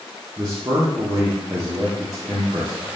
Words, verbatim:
This vertical weight has left its impress